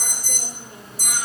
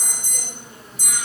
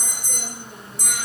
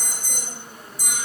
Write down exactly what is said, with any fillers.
(no speech)